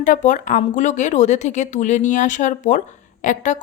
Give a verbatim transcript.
ঘন্টা পর আমগুলোকে রোদে থেকে তুলে নিয়ে আসার পর একটা